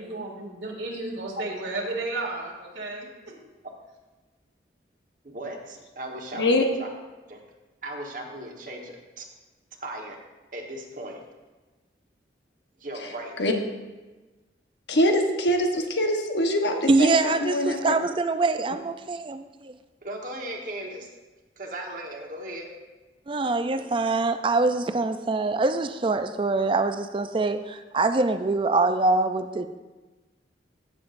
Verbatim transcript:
Them Indians gonna stay wherever they are, okay? What? I wish I would. I wish I would change a tire at this point. You're right. Great. Candace, Candace, was Candace, was you about to say? Yeah, I just was, I was gonna wait. I'm okay. I'm okay. No, go ahead, Candace. Cause I like it. Go ahead. No, you're fine. I was just gonna say, this is a short story. I was just gonna say, I can agree with all y'all with the